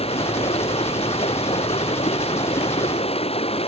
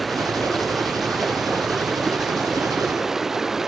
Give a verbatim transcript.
(no speech)